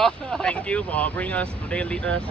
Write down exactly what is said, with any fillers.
Thank you for bringing us today, lead us.